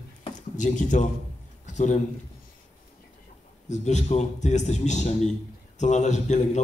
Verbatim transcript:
Dzięki to, którym Zbyszku, Ty jesteś mistrzem i to należy pielęgnować.